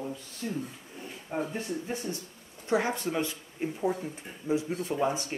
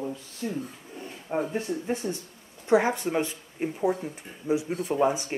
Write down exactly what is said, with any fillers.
sued. Uh, this is this is perhaps the most important, most beautiful landscape